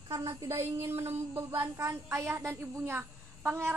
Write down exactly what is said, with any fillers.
karena tidak ingin membebankan ayah dan ibunya. Pangeran